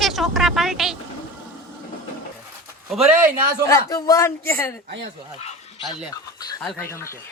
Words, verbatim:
કે છોકરા પલટે. ઓ બરે ના સોમા તું બંધ કર. અહીંયા છો હાલ હાલ લે હાલ ખાઈ તમે કે